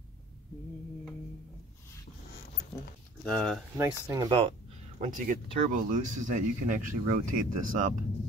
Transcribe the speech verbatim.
The nice thing about once you get the turbo loose is that you can actually rotate this up